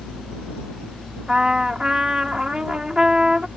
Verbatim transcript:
(no speech)